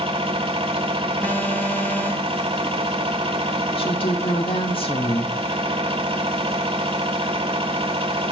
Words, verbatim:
She did not answer me.